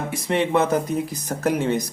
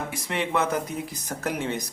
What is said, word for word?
इसमें एक बात आती है कि सकल निवेश